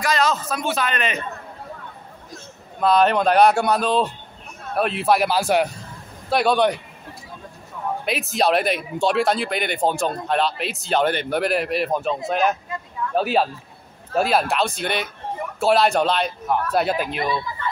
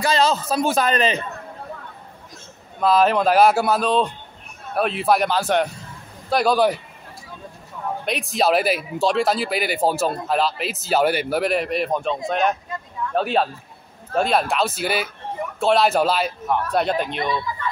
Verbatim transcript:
加油，辛苦晒你哋。咁啊，希望大家今晚都有個愉快嘅晚上。都係嗰句，俾自由你哋，唔代表等於俾你哋放縱，係啦，俾自由你哋，唔代表俾你俾你放縱。所以咧，有啲人有啲人搞事嗰啲，該拉就拉嚇，真係一定要。